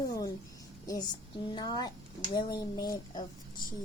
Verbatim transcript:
spoon is not really made of cheese.